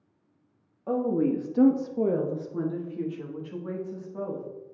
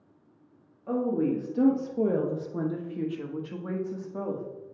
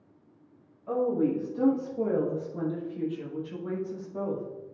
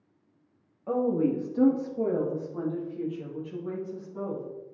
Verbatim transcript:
Oh, Louise, don't spoil the splendid future which awaits us both.